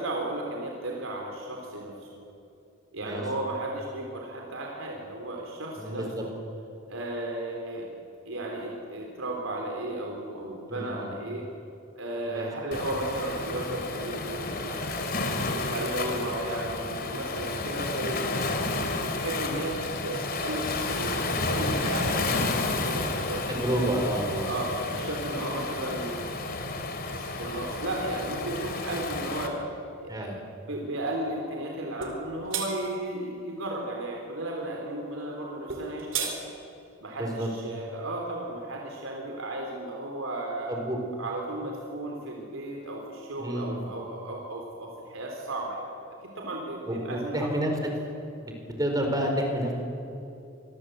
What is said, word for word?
ترجع وأقول لك إن هي بترجع للشخص نفسه. يعني هو ما حدش بيجبر حد على حاجة، هو الشخص نفسه بالضبط. آآ يعني ات اتربى على إيه أو اتبنى إمم. على إيه. آآ هل هو مثلًا اتربى في بيت كويس؟ هل هو يعني مثلًا في ناس كده بتحب إن هي تقول تجربة آه. آه، مش شرط إن هو مثلًا استخلاص، لأ يعني ممكن يكون حابب إن هو فعلًا. ب بأقل الإمكانيات اللي عنده إن هو ي يجرّب، يعني كلنا بني آدمين وكلنا برضه نفسنا نعيش حياة. ما حدش بالضبط. آه طبعًا، ما حدش يعني بيبقى عايز إن هو طب و على طول مدفون في البيت أو في الشغل أو ف إمم. أو أو أو ف أو في الحياة الصعبة يعني، أكيد طبعًا ب و بنبقى عايزين وبتحمي نجرّب. نفسك بت بتقدر بقى تحمي نفسك؟